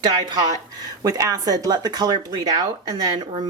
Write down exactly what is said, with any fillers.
dye pot with acid, let the color bleed out, and then remove